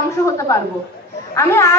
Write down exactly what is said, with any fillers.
অংশ হতে পারবো। আমি